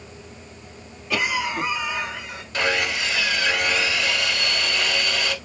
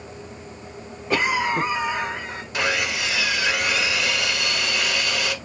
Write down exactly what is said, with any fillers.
(no speech)